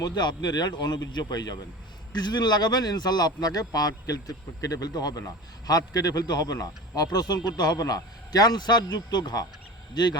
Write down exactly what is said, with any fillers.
মধ্যে আপনি রেজাল্ট অনবীর্য পেয়ে যাবেন। কিছুদিন লাগাবেন, ইনশাল্লাহ আপনাকে পা কেটে কেটে ফেলতে হবে না, হাত কেটে ফেলতে হবে না, অপারেশন করতে হবে না। ক্যান্সারযুক্ত ঘা, যেই ঘা